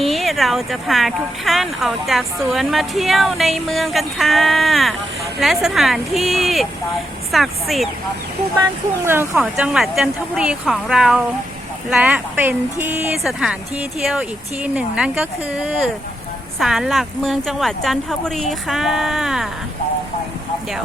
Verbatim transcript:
นี้เราจะพาทุกท่านออกจากสวนมาเที่ยวในเมืองกันค่ะและสถานที่ศักดิ์สิทธิ์คู่บ้านคู่เมืองของจังหวัดจันทบุรีของเราและเป็นที่สถานที่เที่ยวอีกที่หนึ่งนั่นก็คือศาลหลักเมืองจังหวัดจันทบุรีค่ะเดี๋ยว